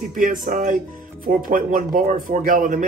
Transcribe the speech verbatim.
P S I, four point one bar, four gallon a minute.